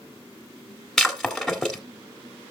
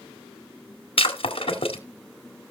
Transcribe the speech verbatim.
(no speech)